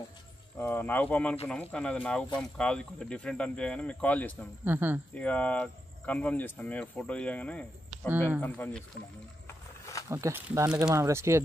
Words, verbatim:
నాగుపాము అనుకున్నాము, కానీ అది నాగుపాము కాదు, కొంచెం డిఫరెంట్ అనిపించగానే మీకు కాల్ చేసినాము. ఇక కన్ఫర్మ్ చేసినాం, మీరు ఫోటో ఇవ్వగానే కన్ఫర్మ్ చేసుకున్నాము. ఓకే, దాన్ని అయితే మనం రెస్క్యూ